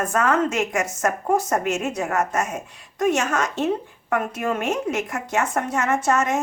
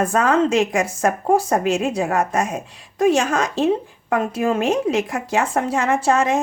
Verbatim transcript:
अजान देकर सबको सवेरे जगाता है। तो यहाँ इन पंक्तियों में लेखक क्या समझाना चाह रहे हैं?